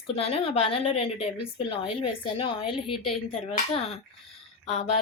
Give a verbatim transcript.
వేసుకున్నాను. ఆ బాణంలో రెండు టేబుల్ స్పూన్ల ఆయిల్ వేసాను. ఆయిల్ హీట్ అయిన తర్వాత ఆవాలు